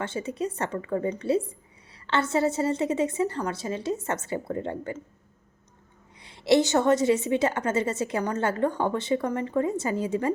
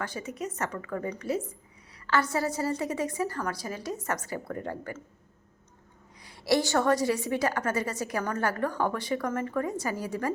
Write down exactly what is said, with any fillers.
পাশে থেকে সাপোর্ট করবেন প্লিজ। আর যারা চ্যানেল থেকে দেখছেন আমার চ্যানেলটি সাবস্ক্রাইব করে রাখবেন। এই সহজ রেসিপিটা আপনাদের কাছে কেমন লাগলো অবশ্যই কমেন্ট করে জানিয়ে দিবেন।